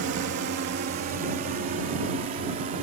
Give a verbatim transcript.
(no speech)